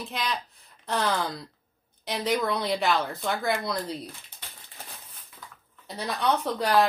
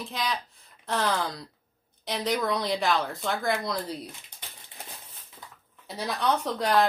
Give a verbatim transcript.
cat. Um, and they were only a dollar. So I grabbed one of these. And then I also got